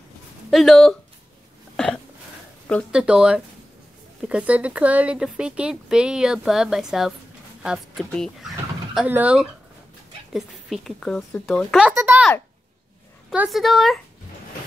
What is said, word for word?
Hello. Close the door. Because I'm currently the freaking video by myself. Have to be. Hello. Just freaking close the door. Close the door! Close the door!